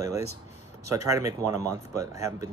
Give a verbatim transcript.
playlists. So I try to make one a month, but I haven't been